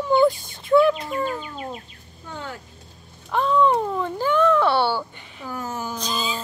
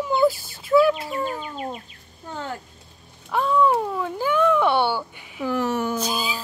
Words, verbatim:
almost stripped her. Oh, no. Look. Oh, no.